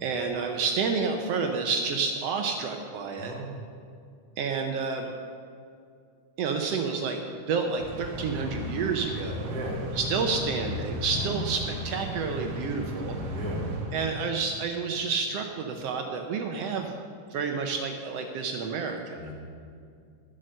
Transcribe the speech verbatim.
And I was standing out front of this, just awestruck by it. And, uh, you know, this thing was like built like thirteen hundred years ago. Yeah. Still standing, still spectacularly beautiful. Yeah. And I was, I was just struck with the thought that we don't have very much like, like this in America.